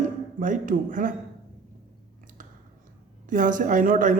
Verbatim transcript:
By two, है ना। तो यहाँ से आई नॉट आई